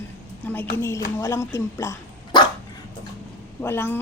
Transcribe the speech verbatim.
na may giniling, walang timpla, walang